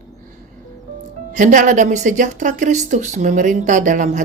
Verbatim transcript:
Hendaklah damai sejahtera Kristus memerintah dalam hati